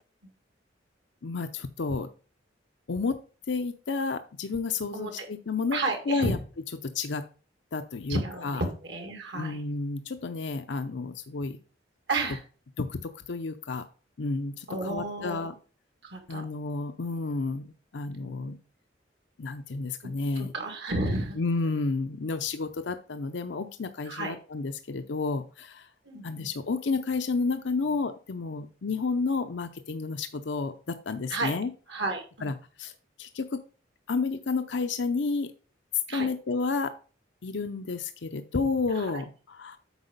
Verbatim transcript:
ま、ちょっと、思っていた、自分が想像していたものとはい。はやっぱりちょっと違ったという違うんですか、ね、うはい。ーん、ちょっとね、あの、すごい、ど独特というか、うん、ちょっと変わっおお、た、あ方。の、うん、あの、なんて言うんですかね、部下。うーん、の仕事だったので、ま、大きな会社だっはい。たんですけれど、うん。なんでしょう、大きな会社の中の、でも日本のマーケティングの仕事だったんですはい、ね。はい。うん。だから、結局アメリカの会社に勤はい。めてはいるんですけれどはい。